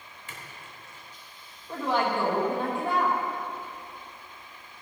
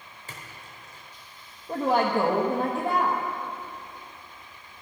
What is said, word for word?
Where do I go when I get out?